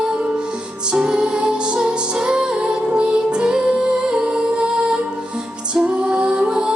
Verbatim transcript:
Cieszę się.